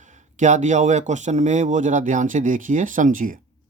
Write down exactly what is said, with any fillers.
क्या दिया हुआ है क्वेश्चन में वो ज़रा ध्यान से देखिए, समझिए।